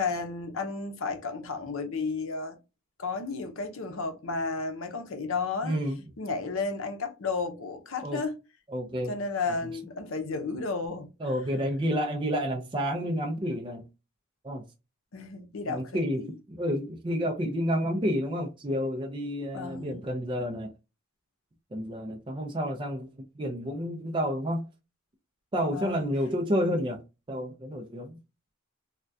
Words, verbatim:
Và anh phải cẩn thận bởi vì ờ, có nhiều cái trường hợp mà mấy con khỉ đó Ừ. nhảy lên ăn cắp đồ của khách đó, O- ok. cho nên là anh phải giữ đồ. Ok, để anh ghi lại, anh ghi lại là sáng đi ngắm khỉ này. Đúng. Đi đảo Ngắm khỉ. khỉ. Ừ, khi gặp khỉ đi ngắm ngắm khỉ đúng không? Chiều sẽ đi ờ, Vâng. biển Cần Giờ này, Cần Giờ này. Xong hôm sau là sang biển Vũng Vũng Tàu đúng không? Tàu chắc là Vâng. nhiều chỗ chơi hơn nhỉ? Tàu cái nổi tiếng.